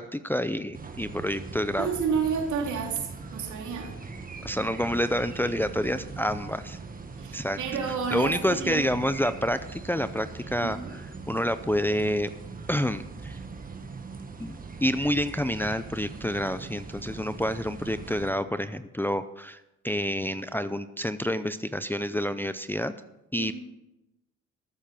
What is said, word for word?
práctica y, y proyecto de grado. No son obligatorias, no sabía. Son completamente obligatorias ambas. Exacto. Pero lo único es que, digamos, la práctica, la práctica uno la puede ir muy encaminada al proyecto de grado, ¿sí? Entonces uno puede hacer un proyecto de grado, por ejemplo, en algún centro de investigaciones de la universidad y